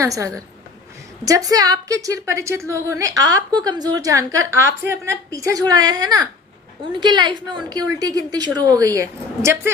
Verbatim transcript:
सागर, जब से आपके चिर परिचित लोगों ने आपको कमजोर जानकर आपसे अपना पीछा छुड़ाया है ना, उनकी लाइफ में उनकी उल्टी गिनती शुरू हो गई है। जब से